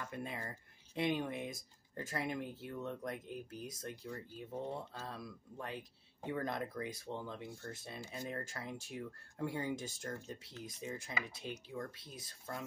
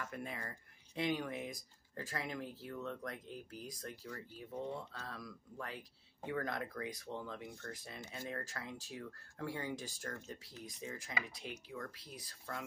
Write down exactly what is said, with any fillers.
happened there. Anyways, they're trying to make you look like a beast, like you were evil, um, like you were not a graceful and loving person. And they are trying to, I'm hearing disturb the peace. They are trying to take your peace from